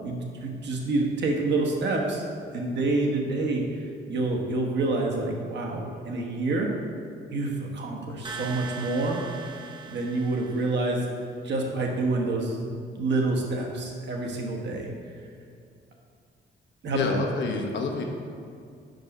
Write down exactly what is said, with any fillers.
You, you just need to take little steps, and day to day, you'll you'll realize like, wow, in a year, you've accomplished so much more than you would have realized just by doing those little steps every single day. How yeah, I love how you. I love how you